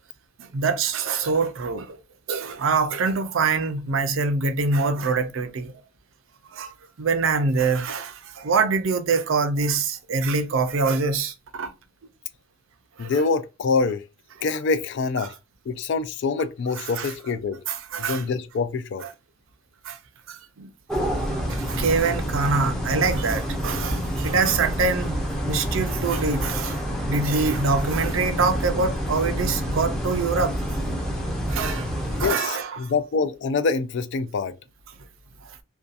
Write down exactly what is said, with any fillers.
That's so true. I often to find myself getting more productivity when I'm there. What did you they call this early coffee houses? They were called Kehwe Khana. It sounds so much more sophisticated than just coffee shop. Cave and Khana. I like that. It has certain mystery to it. Did the documentary talk about how it is got to Europe? Yes, that was another interesting part.